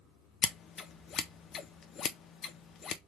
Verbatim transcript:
(no speech)